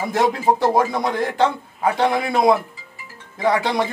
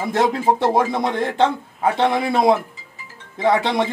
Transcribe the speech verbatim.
आमच्या बीन फक्त ward number एक आठान आणि नवान आठान माझी